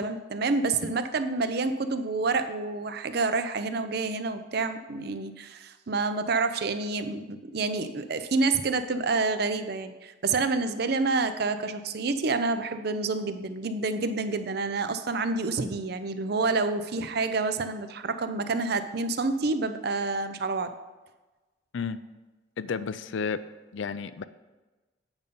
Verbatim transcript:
تمام، بس المكتب مليان كُتب وورق وحاجة رايحة هنا وجاية هنا وبتاع، يعني ما ما تعرفش يعني يعني في ناس كده بتبقى غريبة يعني، بس أنا بالنسبة لي أنا ك كشخصيتي أنا باحب النظام جدًا، جدًا، جدًا، جدًا. أنا أصلًا عندي أو سي دي يعني اللي هو لو في حاجة مثلًا متحركة من مكانها اتنين سنتي بابقى مش على بعضي. إمم. ده بس يعني ب